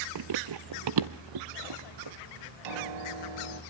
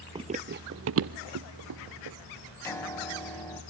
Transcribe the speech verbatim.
(no speech)